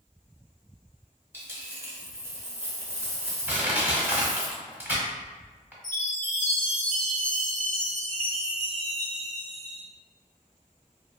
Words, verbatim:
(no speech)